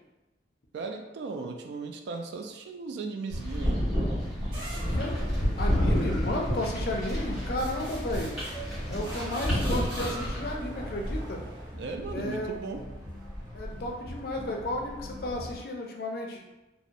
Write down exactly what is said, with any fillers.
Cara, então, ultimamente eu tava só assistindo uns animezinhos. Anime? Mano, tu assiste anime? Caramba, velho. É o que eu mais gosto de assistir anime, acredita? É, mano, é muito bom. É top demais, velho. Qual anime que você tá assistindo ultimamente?